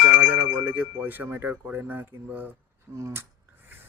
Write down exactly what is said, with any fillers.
যারা যারা বলে যে পয়সা ম্যাটার করে না কিংবা